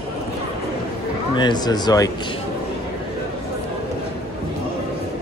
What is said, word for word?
Mesozoic.